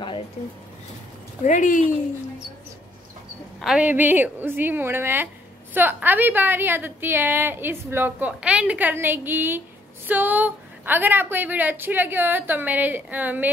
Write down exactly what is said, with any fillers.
Ready अभी भी उसी मूड में। सो so, अभी बारी आ जाती है इस व्लॉग को एंड करने की। सो so, अगर आपको ये वीडियो अच्छी लगी हो तो मेरे, मेरे